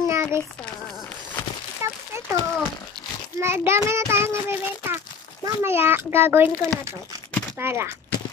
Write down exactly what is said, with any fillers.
Nagiso. Tapos ito, madami na tayong nabibenta. Mamaya, gagawin ko na to. Para.